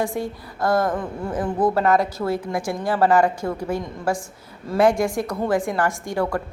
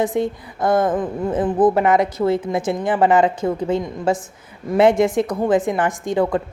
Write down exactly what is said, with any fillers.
ऐसे वो बना रखे हो, एक नचनिया बना रखे हो कि भाई बस मैं जैसे कहूँ वैसे नाचती रहो।